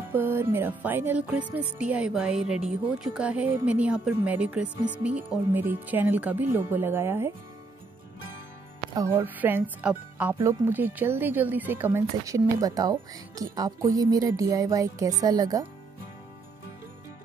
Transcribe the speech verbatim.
पर मेरा final Christmas D I Y ready हो चुका है। मैंने यहाँ पर मैरी क्रिसमस भी और मेरे चैनल का भी लोगो लगाया है। और फ्रेंड्स, अब आप लोग मुझे जल्दी जल्दी से कमेंट सेक्शन में बताओ कि आपको ये मेरा डी आई वाई कैसा लगा।